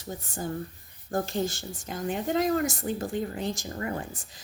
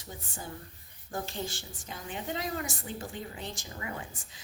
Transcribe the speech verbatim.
with some locations down there that I honestly believe are ancient ruins.